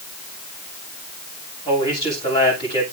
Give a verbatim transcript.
Oh, he's just allowed to get